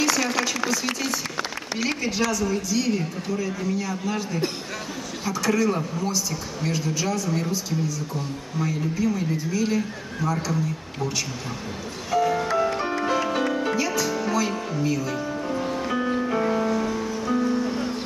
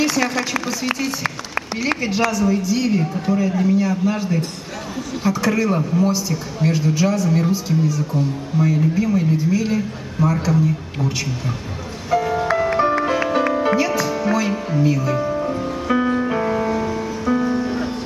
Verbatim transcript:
Я хочу посвятить великой джазовой диве, которая для меня однажды открыла мостик между джазом и русским языком, моей любимой Людмиле Марковне Гурченко. Нет, мой милый.